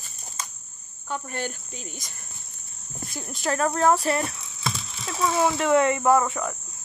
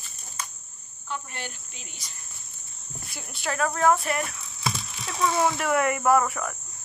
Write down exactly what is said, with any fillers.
Copperhead B Bs. Shooting straight over y'all's head. I think we're going to do a bottle shot.